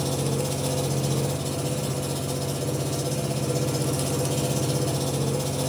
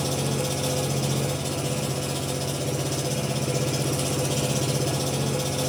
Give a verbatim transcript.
(no speech)